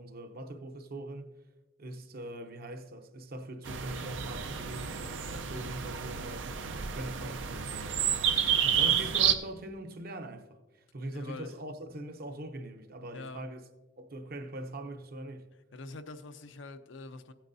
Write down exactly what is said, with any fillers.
Unsere Matheprofessorin ist, äh, wie heißt das, ist dafür zuständig, dass sonst gehst du halt dorthin, um zu lernen einfach. Du kriegst ja, natürlich das Auslandssemester auch so genehmigt, aber ja. Die Frage ist, ob du Credit Points haben möchtest oder nicht. Ja, das ist halt das, was ich halt, äh, was man